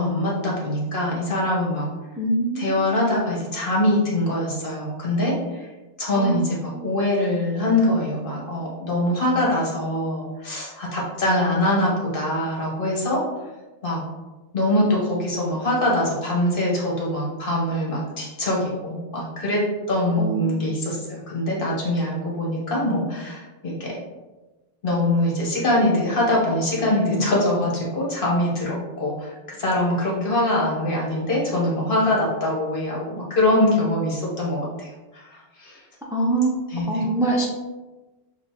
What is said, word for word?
안 맞다 보니까 이 사람은 막 음. 대화를 하다가 이제 잠이 든 거였어요. 근데 저는 이제 막 오해를 한 거예요. 막 어 너무 화가 나서 '아 답장을 안 하나 보다.'라고 해서 막 너무 또 거기서 막 화가 나서 밤새 저도 막 밤을 막 뒤척이고 막 그랬던 게 어. 있었어요. 근데 나중에 알고 보니까 뭐 이게 너무 이제 시간이 늦 하다 보니 시간이 늦어져 가지고 잠이 들었고 그 사람은 그렇게 화가 난 게 아닌데 저는 막 화가 났다고 오해하고 막 그런 경험이 있었던 것 같아요. 아. 어 네네. 정말